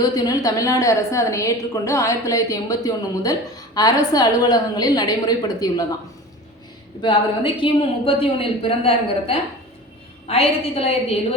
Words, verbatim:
இருபத்தி ஒன்றில் தமிழ்நாடு அரசு அதனை ஏற்றுக்கொண்டு ஆயிரத்தி தொள்ளாயிரத்தி எண்பத்தி ஒன்று முதல் அரசு அலுவலகங்களில் நடைமுறைப்படுத்தியுள்ளதாம். இப்போ அவர் வந்து கிமு முப்பத்தி ஒன்றில் பிறந்தாருங்கிறத ஆயிரத்தி தொள்ளாயிரத்தி எழுபத்தி